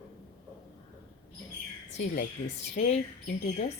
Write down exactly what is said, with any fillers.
See, like this, straight into the